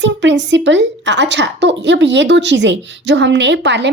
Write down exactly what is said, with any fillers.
principal, अच्छा तो अब ये दो चीज़ें जो हमने पार्लियामेंट